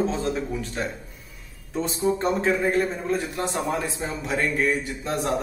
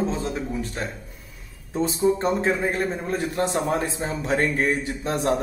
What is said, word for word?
बहुत ज्यादा गूंजता है। तो उसको कम करने के लिए मैंने बोला जितना सामान इसमें हम भरेंगे, जितना ज्यादा